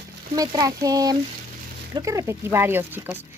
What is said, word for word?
Me traje, creo que repetí varios, chicos.